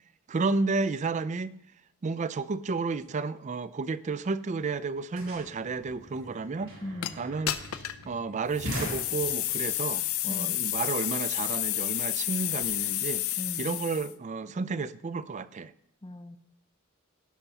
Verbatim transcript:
그런데 이 사람이 뭔가 적극적으로 이 사람 어, 고객들을 설득을 해야 되고 설명을 잘해야 되고 그런 거라면 음. 나는 어, 말을 시켜보고 뭐 그래서 어, 이 말을 얼마나 잘하는지 얼마나 친근감이 있는지 음. 이런 걸 어, 선택해서 뽑을 것 같아. 어.